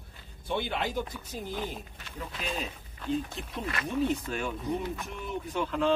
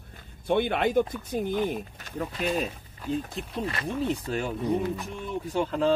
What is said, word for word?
저희 라이더 특징이 이렇게 이 깊은 룸이 있어요. 룸 쭉 해서 하나